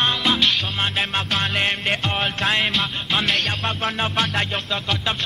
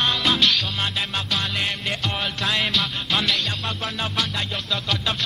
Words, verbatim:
Some of them a call him the all-timer. But me have a gun up and I used to cut up.